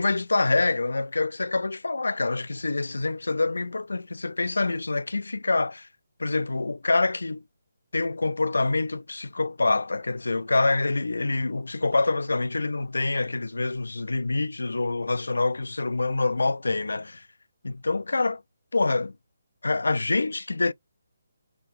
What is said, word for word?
vai ditar regra, né? Porque é o que você acabou de falar, cara. Acho que esse, esse exemplo que você deu é bem importante, porque você pensa nisso, né? Quem fica, por exemplo, o cara que tem um comportamento psicopata, quer dizer, o cara, ele, ele, o psicopata basicamente ele não tem aqueles mesmos limites ou racional que o ser humano normal tem, né? Então, cara, porra, a, a gente que